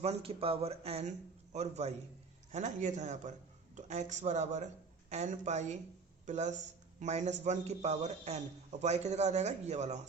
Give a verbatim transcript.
One की power N और Y, है ना, ये था यहाँ पर। तो एक्स बराबर N pi plus minus one की पावर एन, और वाई की जगह आ जाएगा ये वाला